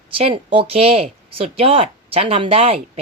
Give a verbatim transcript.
เช่นโอเคสุดยอดฉันทำได้